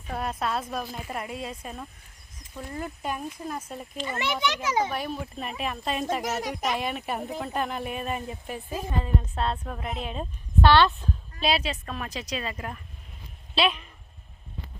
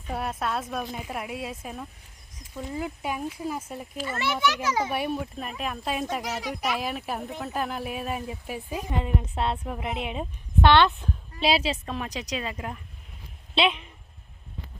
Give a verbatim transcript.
Sauce బాబుని అయితే ready చేశాను. ఫుల్ టెన్షన్ అసలుకి, అమ్మ అసలుకి ఎంత భయం పుట్టిందంటే అంత ఇంత కాదు, టయానికి అందుకుంటానా లేదా అని చెప్పేసి. అదిగోండి సాస్ బాబు రెడీ అయ్యాడు. సాస్ ప్లేయర్ చేసుకోమ్మా చర్చి దగ్గర లే.